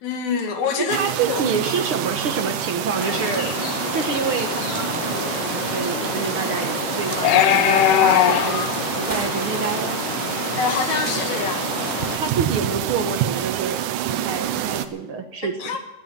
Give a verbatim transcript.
嗯，我觉得它具体是什么是什么情况？就是就是因为跟大家也对方在人家呃，好像是这样。他自己不做过什么就是不太开心的事情。